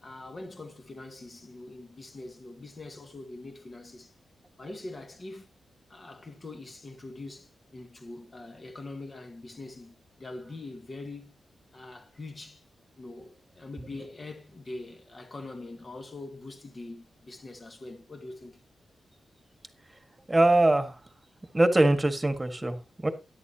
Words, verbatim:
uh, when it comes to finances, you know, in business, you know, business also they need finances. Can you say that if uh, crypto is introduced into uh, economic and business, there will be a very uh, huge, you know, uh, maybe help the economy and also boost the business as well. What do you think? Uh, that's an interesting question. What